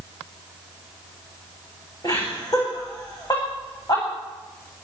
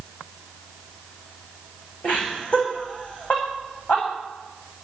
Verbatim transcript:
(no speech)